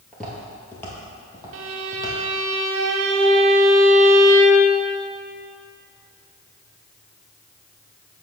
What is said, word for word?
(no speech)